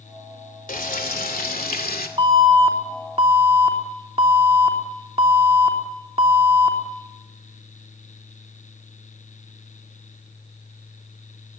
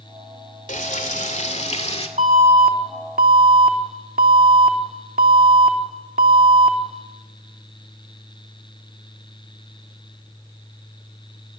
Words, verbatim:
(no speech)